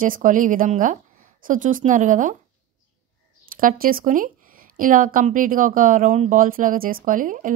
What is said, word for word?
చేసుకోవాలి ఈ విధంగా. సో చూస్తున్నారు కదా, కట్ చేసుకొని ఇలా కంప్లీట్గా ఒక రౌండ్ బాల్స్ లాగా చేసుకోవాలి.